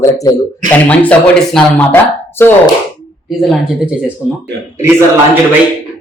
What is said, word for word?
కుదరట్లేదు, కానీ మంచి సపోర్ట్ ఇస్తున్నారు అనమాట. సో టీజర్ లాంచ్ అయితే చేసేసుకుందాం. Teaser launched by